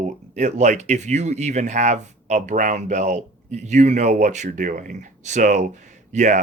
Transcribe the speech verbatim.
it like if you even have a brown belt, you know what you're doing. So yeah,